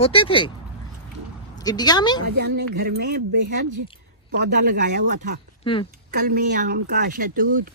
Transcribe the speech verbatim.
होते थे इंडिया में। राजान ने घर में बेहद पौधा लगाया हुआ था, कलमी, आम का, शहतूत,